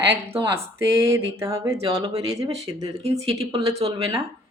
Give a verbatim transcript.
একদম আস্তে দিতে হবে, জলও বেরিয়ে যাবে, সিদ্ধ হয়ে যাবে। কিন্তু ছিটি পড়লে চলবে না,